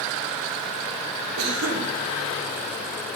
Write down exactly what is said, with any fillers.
(no speech)